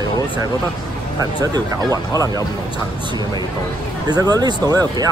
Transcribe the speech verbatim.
我成日覺得係唔止一定要攪勻，可能有唔同層次嘅味道。其實個 list 度咧有幾